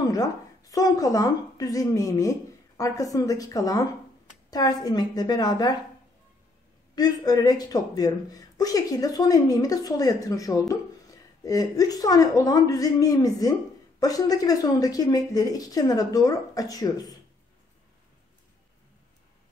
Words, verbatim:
Sonra son kalan düz ilmeğimi arkasındaki kalan ters ilmekle beraber düz örerek topluyorum. Bu şekilde son ilmeğimi de sola yatırmış oldum. üç tane olan düz ilmeğimizin başındaki ve sonundaki ilmekleri iki kenara doğru açıyoruz.